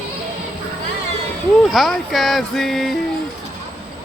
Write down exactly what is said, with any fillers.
Ooh, hi, Cassie.